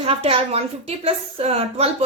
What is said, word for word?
have to add one fifty plus uh, twelve